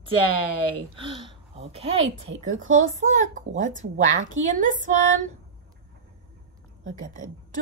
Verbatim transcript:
day. Okay, take a close look. What's wacky in this one? Look at the door.